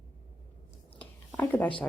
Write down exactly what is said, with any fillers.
Arkadaşlar